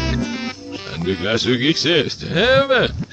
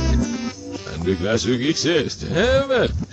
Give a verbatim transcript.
And the classic exists, heaven.